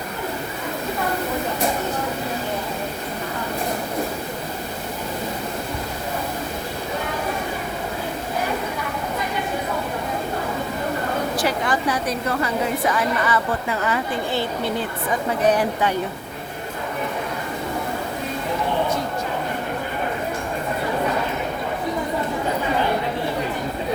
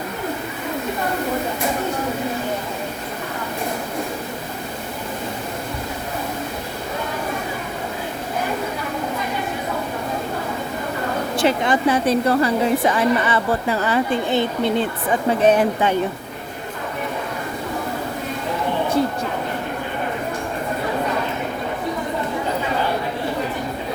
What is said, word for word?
Check out natin kung hanggang saan maabot ng ating eight minutes at mag-e-end tayo. G G.